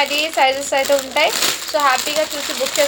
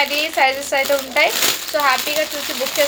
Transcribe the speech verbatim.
అది సైజెస్ అయితే ఉంటాయి. సో హ్యాపీగా చూసి బుక్